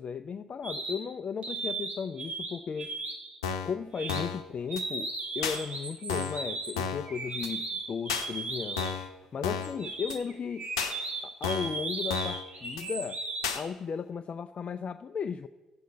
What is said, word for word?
é bem reparado. Eu não, eu não prestei atenção nisso porque, como faz muito tempo, eu era muito novo na época. Eu tinha coisa de doze, treze anos. Mas assim, eu lembro que ao longo da partida, a ult dela começava a ficar mais rápido mesmo.